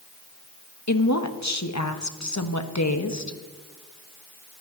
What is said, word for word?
"In what?" she asked, somewhat dazed.